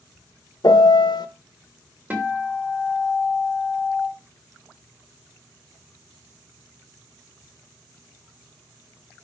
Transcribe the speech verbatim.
(no speech)